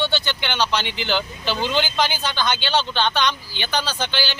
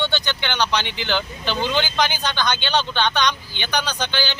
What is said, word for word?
शेतकऱ्यांना पाणी दिलं तर उर्वरित पाणी साठा हा गेला कुठं? आता आम येताना सकाळी आम्ही